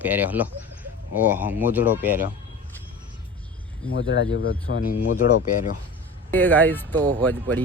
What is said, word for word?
પહેર્યો હલો ઓહો મોજડો પહેર્યો મોજડા જેવડો છો ને મોજડો પહેર્યો એ ગાઈસ તો હોજ પડી